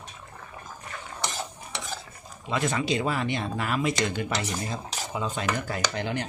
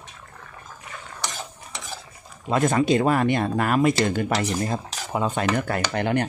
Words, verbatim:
เราจะสังเกตว่าเนี่ยน้ำไม่เจิ่งเกินไปเห็นไหมครับพอเราใส่เนื้อไก่ไปแล้วเนี่ย